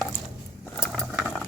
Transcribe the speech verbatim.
(no speech)